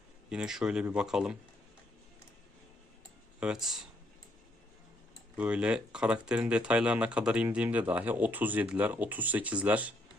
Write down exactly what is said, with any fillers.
Yine şöyle bir bakalım. Evet. Böyle karakterin detaylarına kadar indiğimde dahi otuz yediler, otuz sekizler